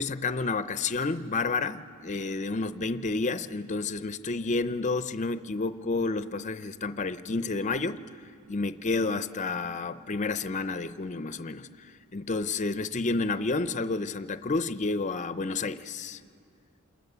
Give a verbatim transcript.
sacando una vacación bárbara eh, de unos veinte días, entonces me estoy yendo, si no me equivoco, los pasajes están para el quince de mayo y me quedo hasta primera semana de junio más o menos. Entonces me estoy yendo en avión, salgo de Santa Cruz y llego a Buenos Aires.